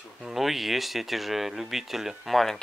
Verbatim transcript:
Ну, есть эти же любители маленьких.